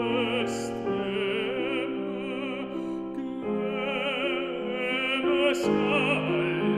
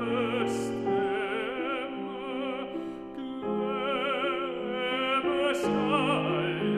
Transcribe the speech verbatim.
(no speech)